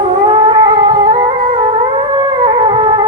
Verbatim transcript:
(no speech)